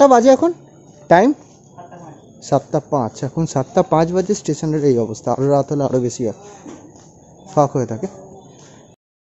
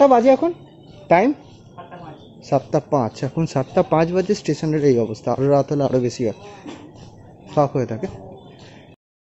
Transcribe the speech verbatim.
সাতটা বাজে এখন, টাইম সাতটা পাঁচ, এখন সাতটা পাঁচ বাজে, স্টেশনের এই অবস্থা। আরও রাত হলে আরও বেশি ফাঁক হয়ে থাকে।